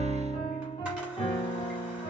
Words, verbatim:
(no speech)